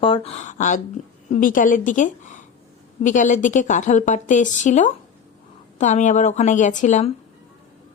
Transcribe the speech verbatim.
তারপর বিকালের দিকে বিকালের দিকে কাঁঠাল পাড়তে এসেছিল, তো আমি আবার ওখানে গেছিলাম।